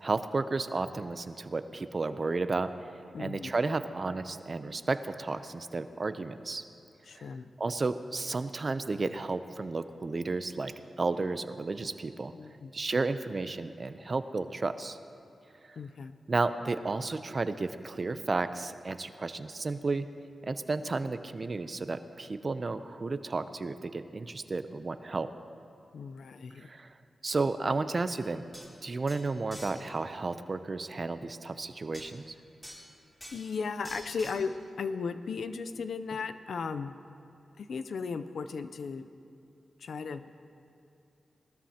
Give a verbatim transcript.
Health workers often listen to what people are worried about and they Mhm. try to have honest and respectful talks instead of arguments. Sure. Also, sometimes they get help from local leaders like elders or religious people Mhm. to share information and help build trust. Okay. Now, they also try to give clear facts, answer questions simply, and spend time in the community so that people know who to talk to if they get interested or want help. Right. So, I want to ask you then, do you want to know more about how health workers handle these tough situations? Yeah, actually, I I would be interested in that. Um, I think it's really important to try to